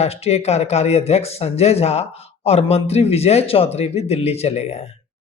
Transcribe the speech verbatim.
राष्ट्रीय कार्यकारी अध्यक्ष संजय झा और मंत्री विजय चौधरी भी दिल्ली चले गए हैं।